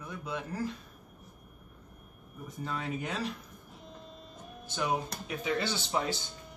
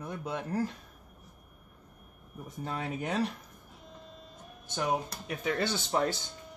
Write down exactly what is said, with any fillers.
Another button. Go with nine again. So if there is a spice,